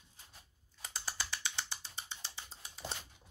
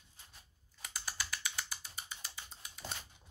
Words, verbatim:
(no speech)